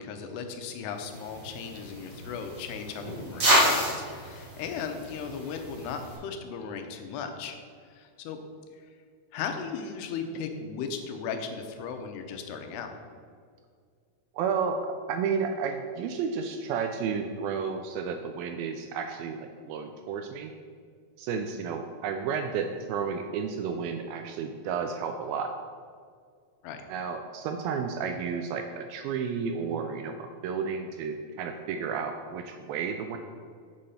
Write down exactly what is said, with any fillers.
because it lets you see how small changes in your throw change how the boomerang feels. And, you know, the wind will not push the boomerang too much. So, how do you usually pick which direction to throw when you're just starting out? Well, I mean, I usually just try to throw so that the wind is actually like blowing towards me, since, you know, I read that throwing into the wind actually does help a lot. Right. Now, sometimes I use like a tree or, you know, a building to kind of figure out which way the wind